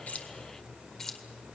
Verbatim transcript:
(no speech)